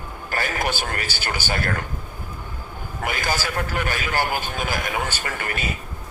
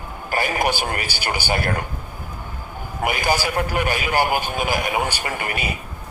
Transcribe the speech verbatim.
Train కోసం వేచి చూడసాగాడు. మరి కాసేపట్లో రైలు రాబోతుందన్న అనౌన్స్మెంట్ విని